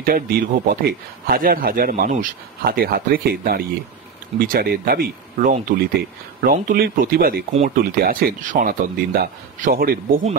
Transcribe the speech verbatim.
Metre দীর্ঘ পথে হাজার হাজার মানুষ হাতে হাত রেখে দাঁড়িয়ে। বিচারের দাবি রংতুলিতে। রংতুলির প্রতিবাদে কোমরটুলিতে আছেন সনাতন দিন্দা। শহরের বহু